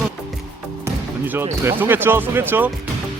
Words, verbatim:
아니죠. 네, 쏘겠죠, 쏘겠죠.